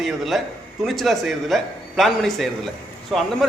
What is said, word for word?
செய்யறதில்ல, துணிச்சலாக செய்யறதில்ல, பிளான் பண்ணி செய்யறதில்ல. ஸோ அந்த மாதிரி